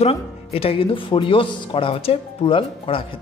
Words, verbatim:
সুতরাং এটাকে কিন্তু ফোরিওস করা হচ্ছে প্লুরাল করার ক্ষেত্রে।